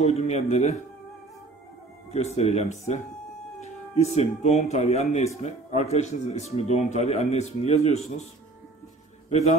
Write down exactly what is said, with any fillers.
Koyduğum yerleri göstereceğim size. İsim, doğum tarihi, anne ismi, arkadaşınızın ismi, doğum tarihi, anne ismini yazıyorsunuz. Ve daha